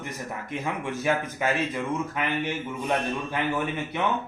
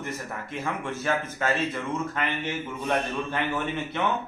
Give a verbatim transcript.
था कि हम गुजिया पिचकारी जरूर खाएंगे, गुलगुला जरूर खाएंगे होली में। क्यों?